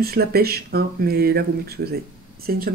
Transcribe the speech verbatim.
plus la pêche, hein, mais là vous m'excusez. C'est une semaine.